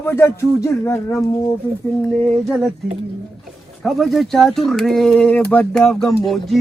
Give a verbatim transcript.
kabajachuu jirra rammoo finfinnee jalatti kabajachaa turree baddaaf gammoojjii